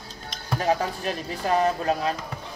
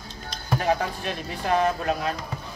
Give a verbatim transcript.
Nagatan si Jollibee sa Bulangan.